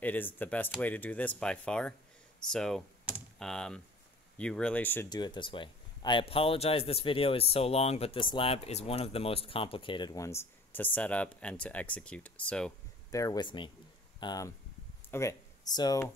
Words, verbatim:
it is the best way to do this by far. So um, you really should do it this way. I apologize this video is so long, but this lab is one of the most complicated ones to set up and to execute. So bear with me. Um, okay, so